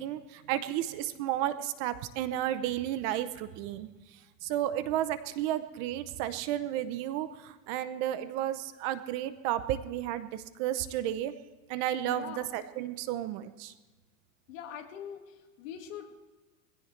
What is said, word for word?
at least small steps in our daily life routine. So it was actually a great session with you, and uh, it was a great topic we had discussed today, and I loved the Yeah, session so much. yeah, I think we should